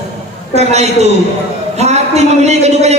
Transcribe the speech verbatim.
Karena itu hati memiliki kedudukan